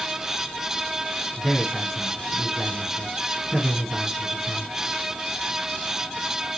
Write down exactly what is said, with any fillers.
Very bad sound, really bad actually. Definitely needs a hospital this time.